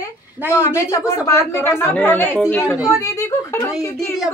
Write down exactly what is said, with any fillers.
नहीं, दीदी को सपोर्ट करना, दीदी को करो।